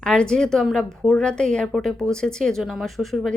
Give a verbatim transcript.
আর যেহেতু আমরা ভোর রাতে এয়ারপোর্টে পৌঁছেছি, এজন্য আমার শ্বশুরবাড়ি